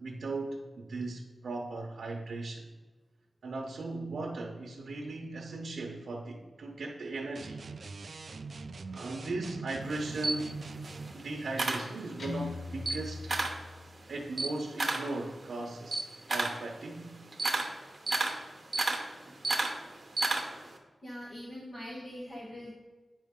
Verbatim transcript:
without this proper hydration. And also water is really essential for the to get the energy. And this hydration, dehydration is one of the biggest and most ignored causes of fatigue. Yeah, even mild dehydration